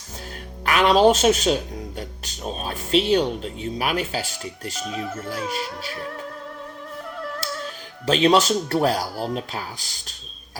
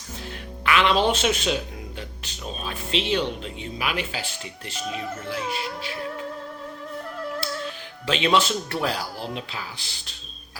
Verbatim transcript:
And I'm also certain that, or I feel that you manifested this new relationship. But you mustn't dwell on the past.